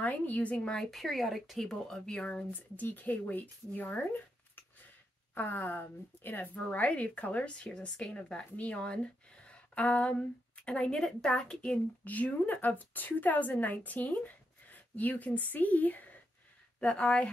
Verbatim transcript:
I'm using my periodic table of yarns D K weight yarn um, in a variety of colors. Here's a skein of that neon. Um, and I knit it back in June of two thousand nineteen. You can see that I